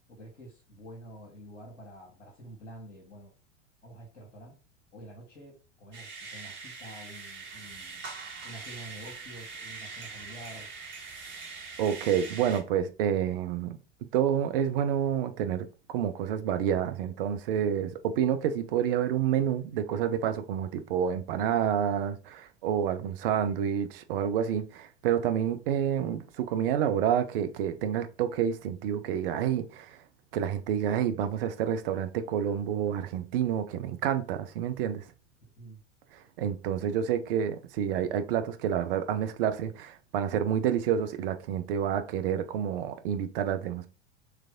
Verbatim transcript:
¿O crees que es bueno el lugar para, para hacer un plan de, bueno, vamos a este restaurante, hoy a la noche comemos una cita, un, un, una cena de negocios, una cena familiar? Ok, bueno, pues em, todo es bueno tener como cosas variadas, entonces opino que sí podría haber un menú de cosas de paso como tipo empanadas o algún sándwich o algo así, pero también em, su comida elaborada que, que tenga el toque distintivo que diga, hey, que la gente diga, hey, vamos a este restaurante Colombo argentino que me encanta, ¿sí me entiendes? Ujú. Entonces yo sé que sí, hay, hay platos que la verdad al mezclarse van a ser muy deliciosos y la gente va a querer como invitar a las demás